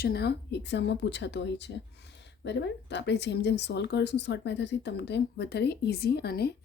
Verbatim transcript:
Question આ એક્ઝામમાં પૂછાતો હોય છે, બરાબર. તો આપણે જેમ જેમ સોલ્વ કરીશું શોર્ટ મેથડથી તમને વધારે ઇઝી અને